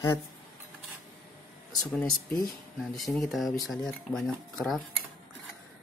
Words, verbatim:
add Soken S P. Nah, di sini kita bisa lihat banyak kerak.